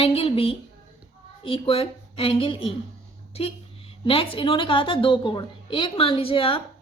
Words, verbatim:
Angle B equal angle E. ठीक, next इन्होंने कहा था दो कोण, एक मान लीजिए आप